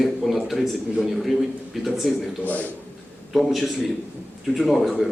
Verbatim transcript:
Понад тридцять мільйонів гривень підакцизних товарів, в тому числі тютюнових виробів.